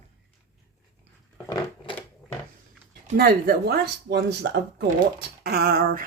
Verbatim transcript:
Now the last ones that I've got are